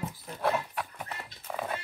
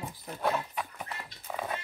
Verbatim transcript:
Next step.